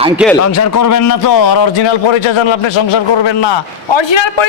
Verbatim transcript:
Uncle সংসার করবেন না তো? আর অরিজিনাল পরিচয় জানলে আপনি সংসার করবেন না? অরিজিনাল